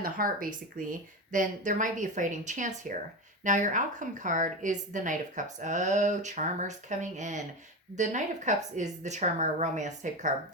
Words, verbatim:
the heart basically, then there might be a fighting chance here. Now your outcome card is the Knight of Cups. Oh, Charmer's coming in. The Knight of Cups is the charmer romance type card.